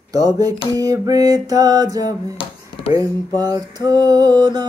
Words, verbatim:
তবে কি বৃথা যাবে প্রেম প্রার্থনা?